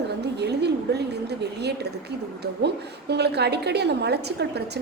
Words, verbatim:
வந்து எளிதில் உடலில் இருந்து வெளியேற்றதுக்கு இது உதவும். உங்களுக்கு அடிக்கடி அந்த மலச்சிக்கல் பிரச்சனை